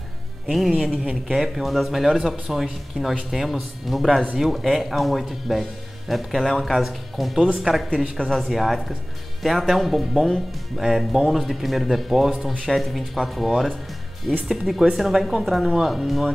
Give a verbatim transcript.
Em linha de handicap, uma das melhores opções que nós temos no Brasil é a um oito bet, né? Porque ela é uma casa que, com todas as características asiáticas, tem até um bom é, bônus de primeiro depósito, um chat vinte e quatro horas. Esse tipo de coisa você não vai encontrar numa, numa